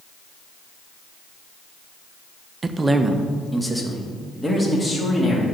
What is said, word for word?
At Palermo, in Sicily, there is an extraordinary